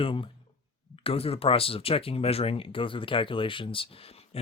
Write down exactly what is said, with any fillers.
go through the process of checking, measuring, go through the calculations,